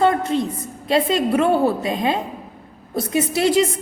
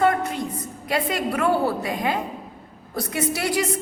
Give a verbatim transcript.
और ट्रीज कैसे ग्रो होते हैं, उसके स्टेजेस